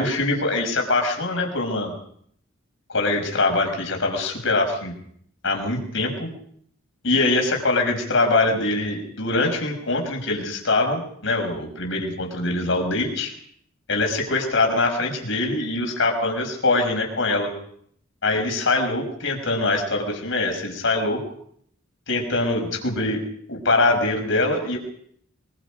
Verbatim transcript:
o filme, ele se apaixona, né, por uma colega de trabalho que ele já estava super afim há muito tempo. E aí essa colega de trabalho dele, durante o encontro em que eles estavam, né, o primeiro encontro deles lá, o date, ela é sequestrada na frente dele e os capangas fogem, né, com ela. Aí ele sai louco tentando, a história do filme é essa, ele sai louco tentando descobrir o paradeiro dela e